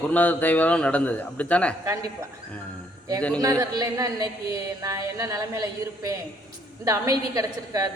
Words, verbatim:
குருநாதர் தயவாலும் நடந்தது, அப்படித்தானே? கண்டிப்பா. என் குருநாதர் இல்லைன்னா இன்னைக்கு நான் என்ன நிலைமையில இருப்பேன், இந்த அமைதி கிடைச்சிருக்காது.